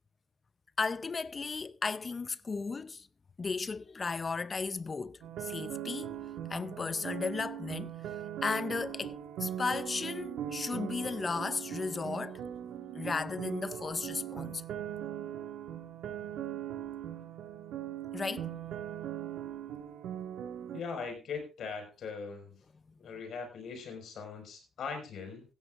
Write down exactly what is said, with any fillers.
Ultimately, I think schools they should prioritize both safety and personal development, and uh, expulsion should be the last resort rather than the first response, right? Yeah, I get that. Um, rehabilitation sounds ideal,